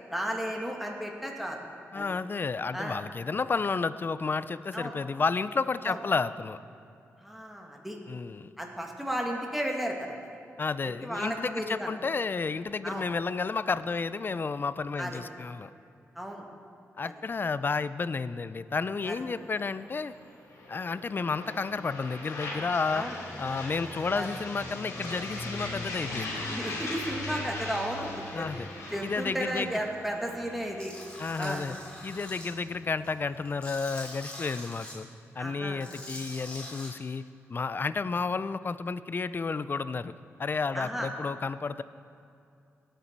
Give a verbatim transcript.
రాలేను అని పెట్టినా చాలు. ఆ! అది. అదే. అంటే ఆ! వాళ్ళకేదన్నా పనులుండొచ్చు. ఒక మాట చెప్తే అవును. సరిపోయేది. వాళ్ళ ఇంట్లో కూడా అవును. చెప్పలా అతను. ఆ! అది. హ్మ్. అది ఫస్ట్ వాళ్ళ ఇంటికే వెళ్లారు కదా! మరి. అదే. ఇంటికి ఇంటి వాళ్ళకి దగ్గర చెప్పుంటే, తెలీదనమాట. ఇంటి దగ్గర అవును. మేము వెళ్ళంగాల్నే మాకర్థమయ్యేది. మేము మా పని మేము అదే. చూసుకునేవాళ్ళం. అవును. అది. అక్కడ బా ఇబ్బందయిందండి. తను ఏం అది. జెప్పాడంటే ఆహ్, అంటే మేమంతా కంగారు పడ్డాం. దగ్గర దగ్గర అవును. ఆహ్, మేము చూడాల్సిన అది. సినిమా కన్నా ఇక్కడ జరిగిన సినిమా పెద్దదయిపోయింది. ఇది సినిమా పెద్దది. అవును. అదే. ఇదే దగ్గర చెప్తుంటేనే దగ్గర ఎంత పెద్ద సీనే ఇది. ఆ! ఆ! అదే. ఇదే దగ్గర దగ్గర గంట, గంటన్నర గడిచిపోయింది మాకు. అన్నీ ఆహా! ఎతికి, ఇయన్నీ చూసి, మా అంటే మా వోళ్ళలో కొంతమంది క్రియేటివోళ్ళు కూడా ఉన్నారు. అరే! ఆడు ఆహా! అక్కడెక్కడో కనపడతాడు